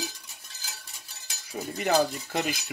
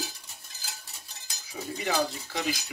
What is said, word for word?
Şöyle birazcık karıştırıyorum.